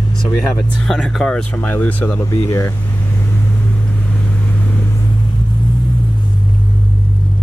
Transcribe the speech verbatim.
So we have a ton of cars from Iluso that'll be here.